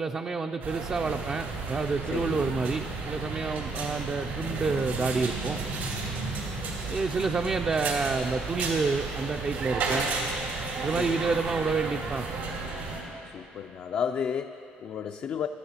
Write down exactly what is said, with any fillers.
சில சமயம் வந்து பெருசாக வளர்ப்பேன், அதாவது திருவள்ளுவர் மாதிரி. சில சமயம் அந்த துண்டு தாடி இருக்கும். சில சமயம் அந்த அந்த துணிவு அந்த டைப்பில் இருப்பேன். இது மாதிரி விதவிதமாக விட வேண்டியது தான். சூப்பருங்க. அதாவது உங்களோட சிறுவ